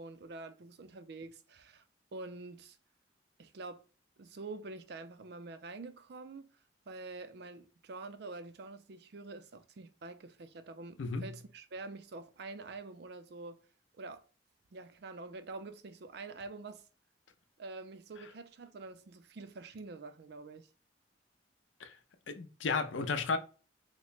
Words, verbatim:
und oder du bist unterwegs. Und ich glaube, so bin ich da einfach immer mehr reingekommen, weil mein Genre oder die Genres, die ich höre, ist auch ziemlich breit gefächert. Darum fällt Mhm. es mir schwer, mich so auf ein Album oder so, oder ja, keine Ahnung, darum gibt es nicht so ein Album, was äh, mich so gecatcht hat, sondern es sind so viele verschiedene Sachen, glaube ich. Äh, Ja, unterschreibe